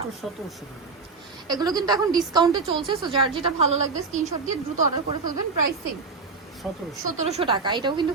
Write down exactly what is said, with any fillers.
সতেরোশো টাকা। এগুলো কিন্তু এখন ডিসকাউন্টে চলছে, সো যার যেটা ভালো লাগবে স্ক্রিনশট দিয়ে দ্রুত অর্ডার করে ফেলবেন। প্রাইস সেম সতেরোশো টাকা। এটাও কিন্তু